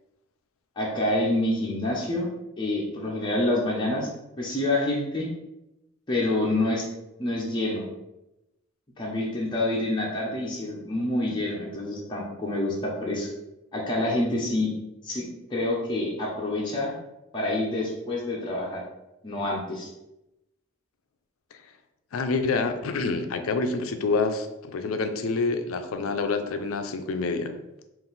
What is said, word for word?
Acá en mi gimnasio, eh, por lo general en las mañanas, pues sí va gente, pero no es, no es lleno. En cambio, he intentado ir en la tarde y sí es muy lleno, entonces tampoco me gusta por eso. Acá la gente sí, sí creo que aprovecha para ir después de trabajar, no antes. Ah, mira, acá por ejemplo, si tú vas, por ejemplo acá en Chile, la jornada laboral termina a cinco y media.